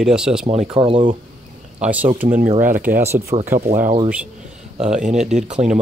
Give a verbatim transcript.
eight S S Monte Carlo. I soaked them in muriatic acid for a couple hours, uh, and it did clean them up.